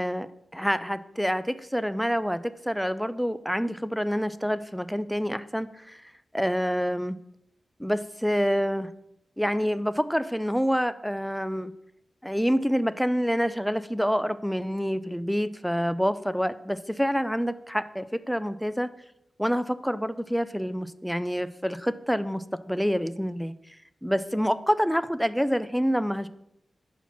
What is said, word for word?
ه هت هتكسر الملل وهتكسر أنا برضه عندي خبرة إن أنا أشتغل في مكان تاني أحسن، آمم، بس يعني بافكّر في إن هو آمم، يمكن المكان اللي أنا شغّالة فيه ده أقرب منّي في البيت، فباوفّر وقت، بس فعلًا عندك حق، فكرة ممتازة، وأنا هافكّر برضه فيها في المس يعني في الخطة المستقبلية بإذن الله، بس مؤقتًا هاخد أجازة لحين لمّا هاش